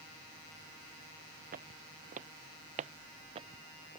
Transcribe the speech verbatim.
(no speech)